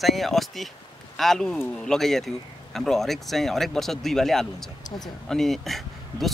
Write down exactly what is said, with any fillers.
चाहिँ अस्ति आलु लगाइएको थियो हाम्रो हरेक चाहिँ हरेक वर्ष दुई बाले आलु हुन्छ अनि